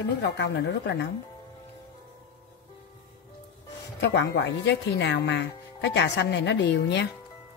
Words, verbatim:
Nước rau câu này nó rất là nóng. Các bạn quậy chứ khi nào mà cái trà xanh này nó đều nha.